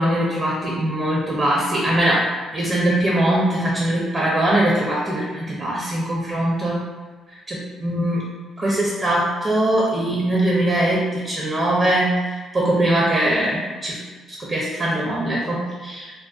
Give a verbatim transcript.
Ne ho trovati molto bassi, almeno io essendo in Piemonte, facendo il paragone, li ho trovati veramente bassi in confronto. Cioè, mhmm, questo è stato i nel duemiladiciannove, poco prima che ci scoppiasse il terremoto, ecco.